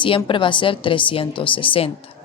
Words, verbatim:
siempre va a ser trescientos sesenta.